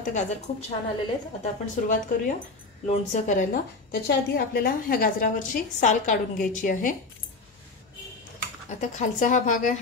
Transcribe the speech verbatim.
आता गाजर खूप छान आलेले आहेत। आता आपण सुरुवात करूया लोणचं करायला। त्याच्या आधी आपल्याला ह्या गाजरावरची साल काढून घ्यायची आहे। आता खालचा हा भाग आहे